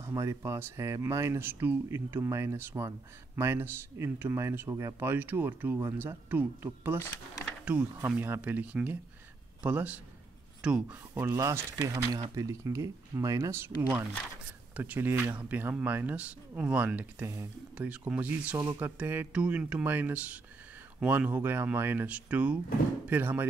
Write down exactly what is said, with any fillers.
हमारे पास है minus two into minus one, minus into minus हो गया पॉजिटिव और टू वन ज़ा टू, तो प्लस टू हम यहाँ पे लिखेंगे प्लस टू, और लास्ट पे हम यहाँ पे लिखेंगे माइनस वन। तो चलिए यहाँ पे हम माइनस वन लिखते हैं। तो इसको मज़ीद सॉल्व करते हैं। टू इंटू माइनस वन हो गया माइनस टू, फिर हमारे